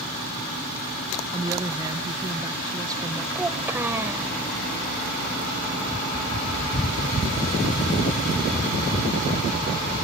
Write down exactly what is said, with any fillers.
On the other hand, he came back to us from the Papa.